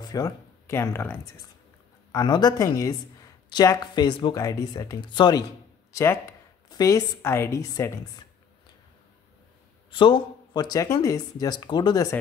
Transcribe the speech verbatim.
of your camera lenses. Another thing is check Facebook I D settings. Sorry, check Face I D settings. So for checking this, just go to the settings.